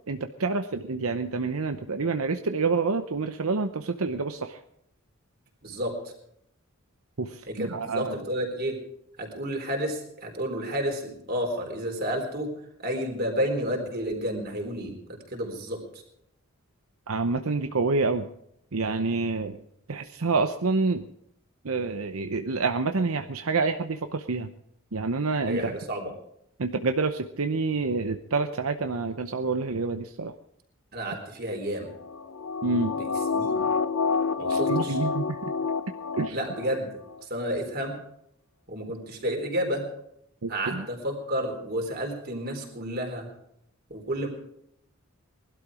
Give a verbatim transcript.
انت بتعرف ال- يعني انت من هنا انت تقريبا عرفت الاجابه الغلط، ومن خلالها انت وصلت للاجابه الصح. بالظبط. اوف هي كانت بالظبط ده. بتقول لك ايه، هتقول الحارس، هتقول له الحارس الاخر اذا سالته اي البابين يؤدي الى الجنه هيقول ايه، كانت كده بالظبط. عامه دي قويه قوي يعني، تحسها اصلا. آه، عامه هي مش حاجه اي حد يفكر فيها. يعني انا هي انت حاجه صعبه. انت بجد لو سبتني ثلاث ساعات انا كان صعب اقول لك الاجابه دي الصراحه. انا قعدت فيها ايام، امم بسنين، ما وصلتش. لا بجد، اصل انا لقيتها وما كنتش لقيت اجابه. قعدت افكر وسالت الناس كلها، وكل